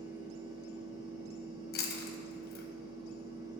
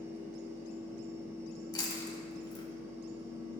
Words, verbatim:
(no speech)